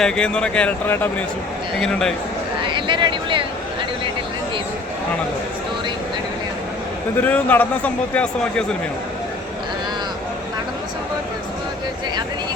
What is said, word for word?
എന്ന് പറഞ്ഞ ക്യാരക്ടറായിട്ട് അഭിനയിച്ചു, എങ്ങനെയുണ്ടായി? എല്ലാവരും അടിപൊളിയാണ്, അടിപൊളിയായിട്ട് എല്ലാം ചെയ്തു. ആണല്ലോ, സ്റ്റോറി അടിപൊളിയാണ്. ഇതൊരു നടന്ന സംഭവത്തെ ആസ്വദിക്കിയ സിനിമയാണ്. നടന്ന സംഭവത്തെ ആസ്വദിച്ച അതെനിക്ക്